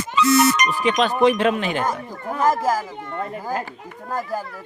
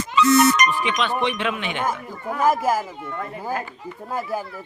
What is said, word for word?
उसके पास कोई भ्रम नहीं रहता। इतना ज्ञान देते हैं, इतना ज्ञान